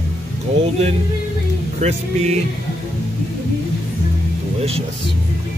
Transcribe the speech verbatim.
Golden, crispy, delicious.